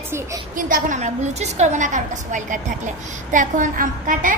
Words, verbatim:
কিন্তু এখন আমরা ব্লু চুজ করবো না কারোর কাছে ওয়াইল্ড কার্ড থাকলে। তো এখন কাটা